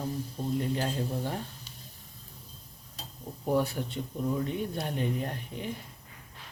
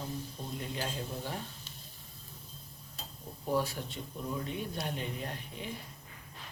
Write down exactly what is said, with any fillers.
संपवलेली आहे बघा. उपवासाची कुरवडी झालेली आहे.